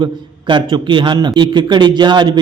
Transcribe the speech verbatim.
ਕਰ ਚੁੱਕੇ ਹਨ। ਇੱਕ ਘੜੀ ਜਹਾਜ਼